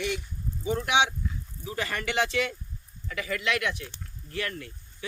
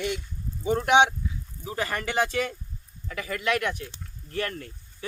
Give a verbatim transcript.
এই গরুটার দুটো হ্যান্ডেল আছে, একটা হেডলাইট আছে, গিয়ার নেই।